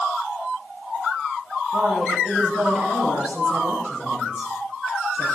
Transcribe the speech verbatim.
Why, it has been an hour since I left his hands.